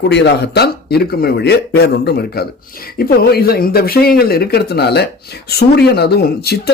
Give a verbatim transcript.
கூடியதாகத்தான் இருக்குமே வழியே வேறொன்றும் இருக்காது. இப்போ இது இந்த விஷயங்கள் இருக்கிறதுனால சூரியன் அதுவும் சித்திரை